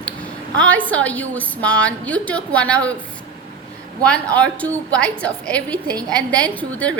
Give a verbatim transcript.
I saw you, Usman. You took one of one or two bites of everything and then threw the